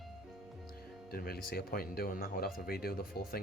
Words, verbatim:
Didn't really see a point in doing that. I would have to redo the full thing